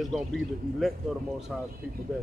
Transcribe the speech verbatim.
It's going to be the elect of the Most High's people that